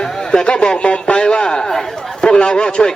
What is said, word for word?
แต่ก็บอกมอมไปว่าพวกเราก็ช่วย